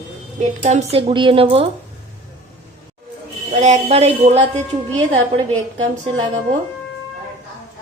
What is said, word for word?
Bread ক্রাম্বসে গুঁড়িয়ে নেব। এবার একবার এই গোলাতে চুবিয়ে তারপরে ব্রেড ক্রাম্বসে লাগাবো।